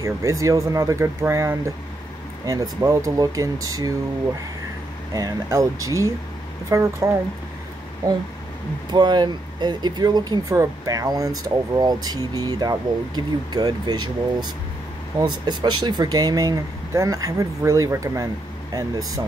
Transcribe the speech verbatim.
Here, Vizio is another good brand, and as well to look into an L G, if I recall. Well, but if you're looking for a balanced overall T V that will give you good visuals, well, especially for gaming, then I would really recommend and this Sony.